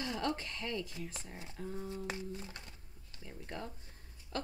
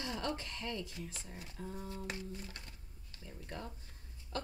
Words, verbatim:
Okay, Cancer. Um, there we go.